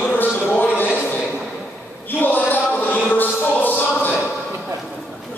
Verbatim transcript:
universe devoid of anything, you will end up with a universe full of something.